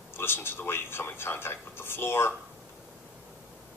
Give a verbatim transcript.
Listen to the way you come in contact with the floor.